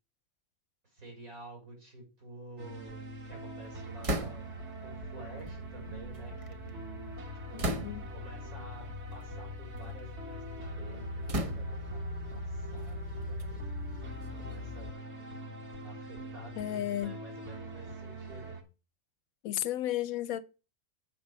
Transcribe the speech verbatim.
Seria algo tipo que acontece lá no Flash também, né? Que ele tipo, começa a passar por várias linhas do tempo, vai voltar pro passado, começa a afetar tudo, É, né? Mais ou menos nesse sentido. isso mesmo,